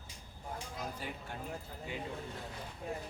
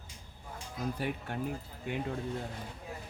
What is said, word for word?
ಒಂದು ಸೈಡ್ ಕಣ್ಣಿಗೆ ಪೇಂಟ್ ಹೊಡೆದಿದ್ದಾರೆ.